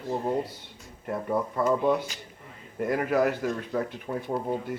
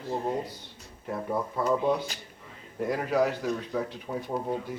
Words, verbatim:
four volts, tapped off power bus. They energized their respective twenty-four volt D